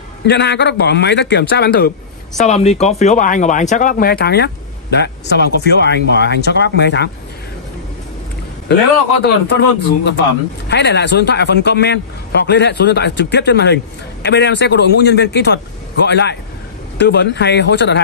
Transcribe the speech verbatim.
Nhận hàng có được bỏ máy ta kiểm tra bán thử. Sản phẩm thì có phiếu bảo hành của bảo hành cho các bác mười hai tháng nhé. Đấy, sản phẩm có phiếu bảo hành bảo hành cho các bác mười hai tháng. Nếu là có cần phân vân sử dụng sản phẩm, hãy để lại số điện thoại ở phần comment hoặc liên hệ số điện thoại trực tiếp trên màn hình. Em bên em sẽ có đội ngũ nhân viên kỹ thuật gọi lại tư vấn hay hỗ trợ đặt hàng.